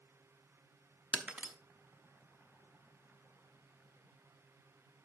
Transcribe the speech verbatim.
(no speech)